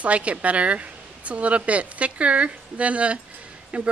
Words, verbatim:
like it better. It's a little bit thicker than the